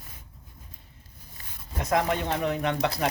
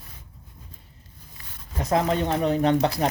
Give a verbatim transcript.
Kasama yung ano, yung non-box natin.